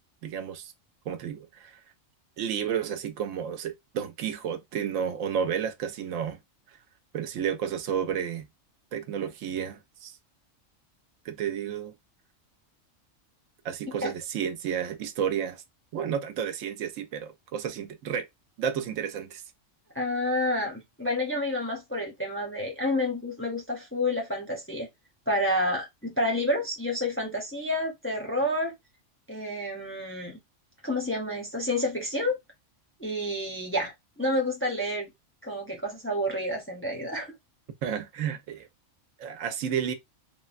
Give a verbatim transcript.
digamos, ¿cómo te digo? Libros así como, no sé, Don Quijote, no, o novelas casi no, pero sí leo cosas sobre tecnología, ¿qué te digo? Así cosas de ciencia, historias, bueno, no tanto de ciencia, sí, pero cosas, inte- re- datos interesantes. Ah, bueno, yo me iba más por el tema de, a mí me, gus- me gusta full la fantasía. Para, para libros, yo soy fantasía, terror, em, ¿cómo se llama esto? Ciencia ficción y ya. No me gusta leer como que cosas aburridas en realidad. Eh, Así de li-